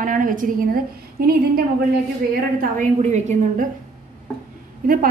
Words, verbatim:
ആണ് വെച്ചിരിക്കുന്നത്. ഇനി ഇതിന്റെ മുകളിലേക്ക് വേറൊരു തവയും കൂടി വെക്കുന്നുണ്ട്. ഇത്